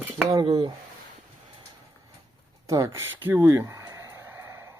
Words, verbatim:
шлангою. Так, шківи.